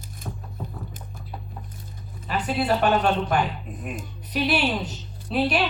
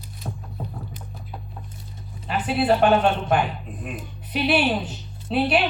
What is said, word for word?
Assim diz a palavra do Pai. Uhum. Filhinhos, ninguém